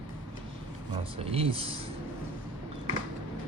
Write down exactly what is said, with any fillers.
Nasa is.